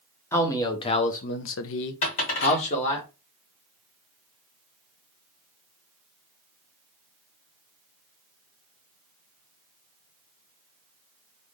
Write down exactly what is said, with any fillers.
"Tell me, O Talisman," said he, "how shall I